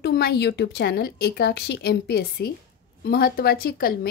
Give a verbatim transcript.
to my YouTube channel Ekakshi M P S C महत्त्वाची कलमे